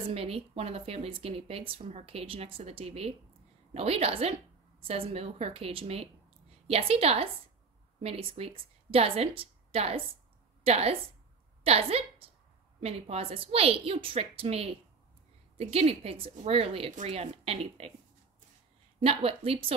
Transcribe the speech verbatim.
Minnie, one of the family's guinea pigs, from her cage next to the T V. No, he doesn't, says Moo, her cage mate. Yes, he does, Minnie squeaks. Doesn't, does, does, doesn't? Minnie pauses. Wait, you tricked me. The guinea pigs rarely agree on anything. Nutwit leaps over